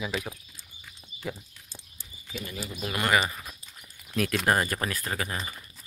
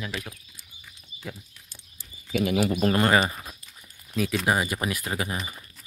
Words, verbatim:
Yan guys, so, yan. Yan yan yung bubong ng mga native na Japanese talaga na